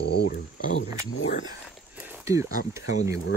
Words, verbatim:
older. Oh, there's more of that. Dude, I'm telling you, we're